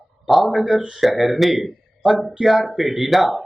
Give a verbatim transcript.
ભાવનગર શહેરની અગિયાર પેઢીના